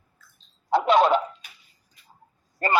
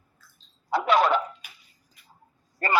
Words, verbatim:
అంతా కూడా ఈ